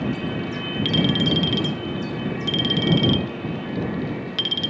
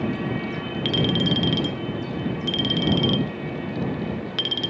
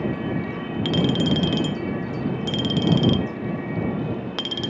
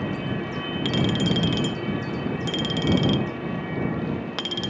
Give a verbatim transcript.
(no speech)